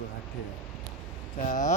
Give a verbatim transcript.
하트. 자.